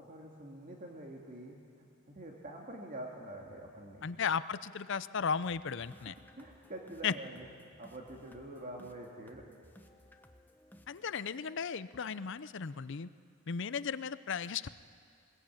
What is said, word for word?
సున్నితంగా అయిపోయి అంటే ప్యాంపరింగ్ చేస్తున్నారండి అతన్ని. అంటే అపరిచితుడు కాస్త రాము అయిపోయాడు వెంటనే. ఖచ్చితంగా అండి. అపరిచితుడు రాము అయిపోయాడు. అంతేనండి. ఎందుకంటే ఇప్పుడు ఆయన మానేసారనుకోండి, మీ మేనేజర్ మీద ప్ర ఎక్స్‌ట్రా